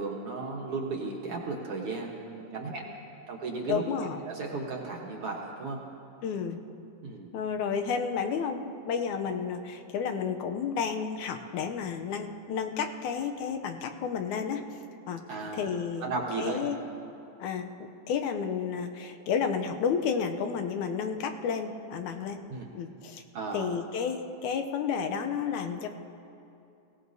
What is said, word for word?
thường nó luôn bị cái áp lực thời gian ngắn hạn, trong khi những cái lúc Đúng rồi. nó sẽ không căng thẳng như vậy, đúng không? Ừm. Ừm. Ờ, rồi thêm bạn biết hông? Bây giờ mình, ờ, kiểu là, mình cũng đang học để mà nâng nâng cấp cái cái bằng cấp của mình lên á. Ờ, thì À, bạn học gì vậy? cái à, ý là mình, à, kiểu là, mình học đúng chuyên ngành của mình nhưng mà nâng cấp lên, ờ, bằng lên. Ừm. Ừm, thì Ờ. cái cái vấn đề đó nó làm cho